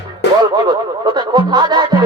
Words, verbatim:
বল কি বল তোকে কোথা যাইতে